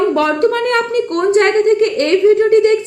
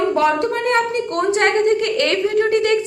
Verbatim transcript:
বর্তমানে আপনি কোন জায়গা থেকে এই ভিডিওটি দেখছেন